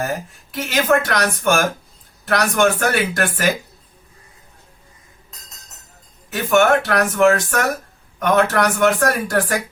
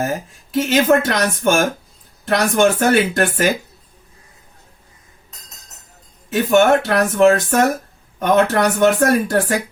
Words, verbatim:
है कि if a transfer transversal intersect if a transversal और ट्रांसवर्सल इंटरसेक्ट